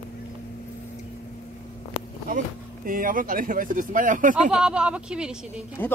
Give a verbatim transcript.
अब ए अब कले भाइ सुस्माया अब अब अब के बेरिसिदिन के